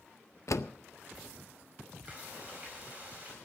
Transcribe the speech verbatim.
(no speech)